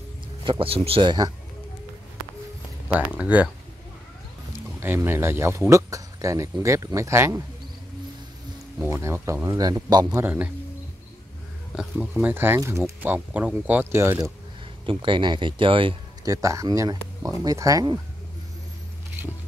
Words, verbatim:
Rất là xum xê ha. Tàn nó ghê. Còn em này là dạo Thủ Đức. Cây này cũng ghép được mấy tháng. Mùa này bắt đầu nó ra nút bông hết rồi nè. Đó, mất có mấy tháng thì nút bông nó cũng có chơi được. Trong cây này thì chơi chơi tạm nha này, mới mấy tháng.